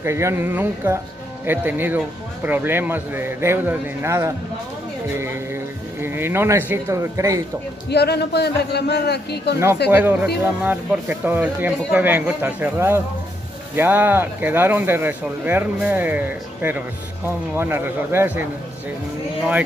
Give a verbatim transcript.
Que yo nunca he tenido problemas de deudas ni nada eh, y no necesito de crédito. ¿Y ahora no pueden reclamar aquí con los ejecutivos? No puedo reclamar porque todo el tiempo que vengo está cerrado. Ya quedaron de resolverme, pero ¿cómo van a resolver si, si no hay